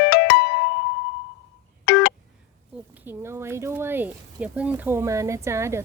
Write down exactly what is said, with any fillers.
ปลูกขิงเอาไว้ด้วยอย่าเพิ่งโทรมานะจ๊ะเดี๋ยว